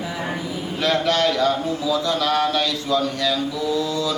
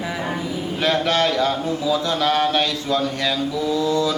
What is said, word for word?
และได้อนุโมทนาในส่วนแห่งบุญ